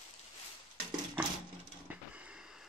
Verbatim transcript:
(no speech)